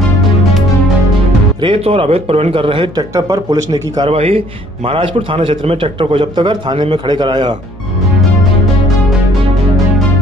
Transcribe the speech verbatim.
रेत और अवैध परिवहन कर रहे ट्रैक्टर पर पुलिस ने की कार्रवाई। महाराजपुर थाना क्षेत्र में ट्रैक्टर को जब्त कर थाने में खड़े कराया।